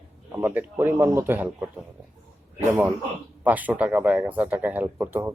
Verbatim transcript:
আমাদের পরিমাণ মতো হেল্প করতে হবে। যেমন পাঁচশো টাকা বা এক হাজার টাকা হেল্প করতে হবে,